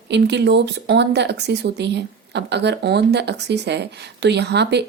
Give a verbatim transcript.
इनकी lobes on the axis होती हैं। अब अगर ऑन द एक्सिस है तो यहाँ पे